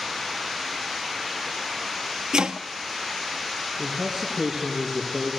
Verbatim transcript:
Intoxication is the third